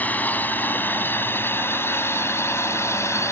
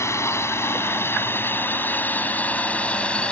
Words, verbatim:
(no speech)